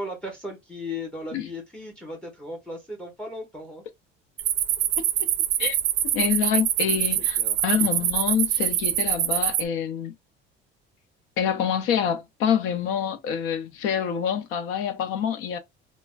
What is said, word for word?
la personne qui est dans la billetterie, tu vas être remplacé dans pas longtemps. Hein. Exact. Et à un moment, celle qui était là-bas, elle, elle a commencé à pas vraiment euh, faire le bon travail. Apparemment, il y a